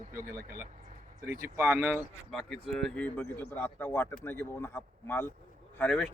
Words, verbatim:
उपयोग याला केला. तर याची पानं बाकीचं हे बघितलं तर आत्ता वाटत नाही की बाबा हा माल हार्वेस्ट